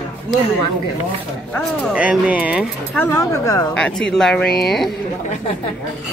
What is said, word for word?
Little Market. Oh. And then. How long ago? Auntie Lauren.